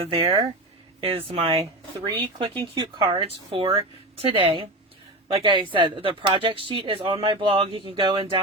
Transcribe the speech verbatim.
There is my three Quick and Cute cards for today. Like I said, the project sheet is on my blog. You can go and download